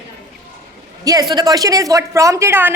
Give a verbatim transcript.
Yes, so the question is, what prompted Anand